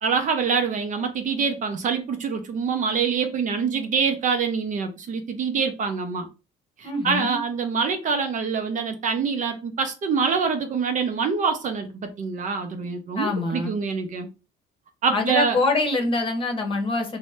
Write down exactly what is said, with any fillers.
அழகா விளையாடுவேன். எங்க அம்மா திட்டிட்டே இருப்பாங்க. சளி பிடிச்சிரும். சும்மா மழையிலேயே போய் நனைஞ்சுக்கிட்டே இருக்காத நீனு அப்டி சொல்லி திட்டிக்கிட்டே இருப்பாங்க அம்மா. ஆனா, ம்ஹ்ம். அந்த மழைக்காலங்கள்ல வந்து அந்த தண்ணிலாம் ஃபர்ஸ்ட்டு மழை வரதுக்கு முன்னாடி அந்த மண் வாசனை இருக்கு பார்த்தீங்களா? அது எனக்கு ரொம்ப ஆமா. பிடிக்குங்க எனக்கு. அப்ப அதெல்லாம் கோடையில இருந்தா தாங்க அந்த மண் வாசனை